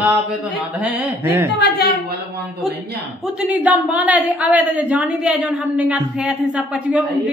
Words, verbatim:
आप तो ना है तो वाला मान तो नहीं है उतनी दम बांधा है अबे तो जानी दे जोन हम निगाह थे सब कुछ